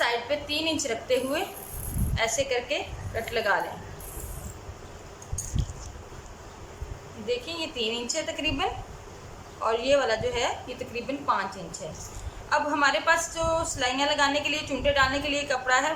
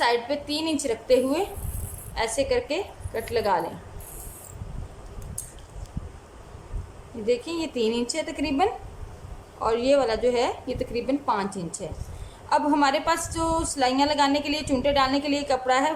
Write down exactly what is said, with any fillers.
Side पे तीन inch रखते हुए ऐसे करके कट लगा लें। देखिए ये तीन इंच है तकरीबन और ये वाला जो है ये तकरीबन पाँच इंच है। अब हमारे पास जो सिलाइयाँ लगाने के लिए, चुनटे डालने के लिए कपड़ा है